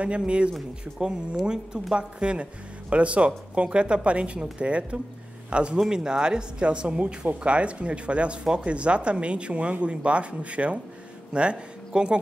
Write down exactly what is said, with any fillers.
mesmo, gente. Ficou muito bacana. Olha só, concreto aparente no teto, as luminárias, que elas são multifocais, que nem eu te falei, as focam exatamente um ângulo embaixo no chão, né? Com